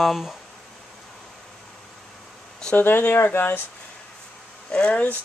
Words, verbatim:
Um, so there they are, guys. There's